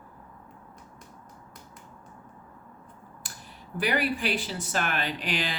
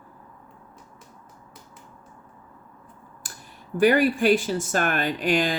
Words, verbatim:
Very patient side, and